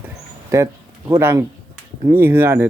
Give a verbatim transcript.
แต่ผู้ดังมีเหือเนี่ย